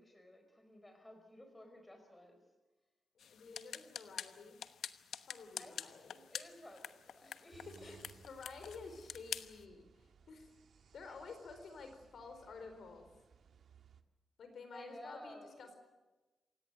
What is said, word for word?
picture, like talking about how beautiful her dress was. Do you think it was variety? Probably variety. It was probably variety. Variety is shady. They're always posting like false articles. Like they might as well be discussing